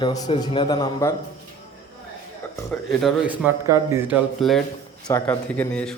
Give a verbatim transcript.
এটা হচ্ছে ঝিনাইদহ নাম্বার, এটারও স্মার্ট কার্ড, ডিজিটাল প্লেট, চাকা থেকে নিয়ে